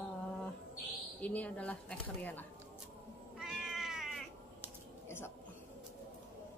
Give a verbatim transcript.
Uh, ini adalah leher Yana. Esok.